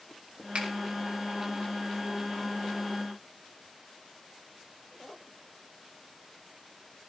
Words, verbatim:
(no speech)